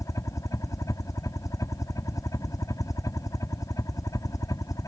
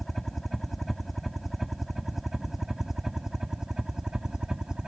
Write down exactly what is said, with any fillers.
(no speech)